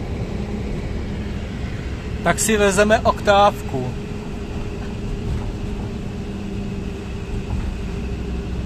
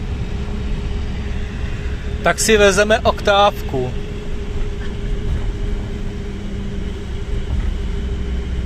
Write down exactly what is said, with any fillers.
Tak si vezeme oktávku.